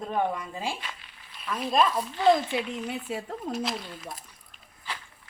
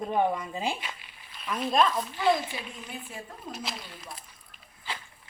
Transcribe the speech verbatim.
ரூபா வாங்கினேன். அங்கே அவ்வளோ செடியுமே சேர்த்து முந்நூறு ரூபா.